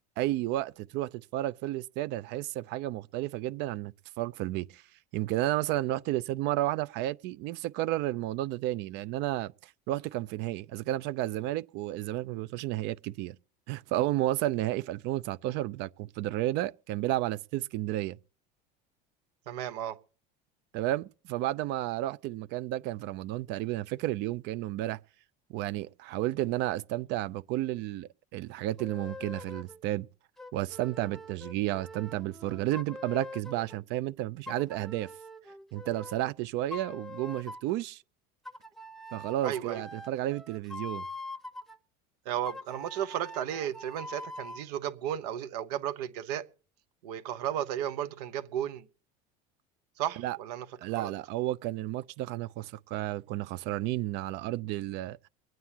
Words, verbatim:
اي وقت تروح تتفرج في الاستاد هتحس بحاجه مختلفه جدا عن انك تتفرج في البيت. يمكن انا مثلا رحت الاستاد مره واحده في حياتي، نفسي اكرر الموضوع ده تاني، لان انا رحت كان في نهائي، اذا كان انا بشجع الزمالك والزمالك ما بيوصلش نهائيات كتير. فاول ما وصل نهائي في ألفين وتسعتاشر بتاع الكونفدراليه ده كان بيلعب على استاد اسكندريه. تمام اه. تمام. فبعد ما رحت المكان ده كان في رمضان تقريبا، انا فاكر اليوم كانه امبارح. ويعني حاولت ان انا استمتع بكل ال- الحاجات اللي ممكنه في الاستاد، واستمتع بالتشجيع واستمتع بالفرجه. لازم تبقى مركز بقى عشان فاهم انت مفيش عدد اهداف. انت لو سرحت شويه والجون ما شفتوش فخلاص ايوه كده ايوه. هتتفرج عليه في التلفزيون. هو انا الماتش ده اتفرجت عليه تقريبا، ساعتها كان زيزو جاب جون او زي... او جاب ركله جزاء، وكهربا تقريبا برضو كان جاب جون. صح لا، ولا انا فاكر لا لا غلط؟ هو كان الماتش ده كنا خس... كنا خسرانين على ارض